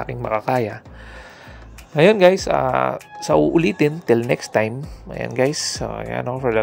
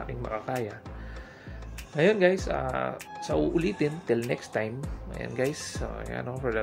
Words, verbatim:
aking makakaya. Ayun guys, uh, sa uulitin till next time. Ayan guys, so ayan, no, for the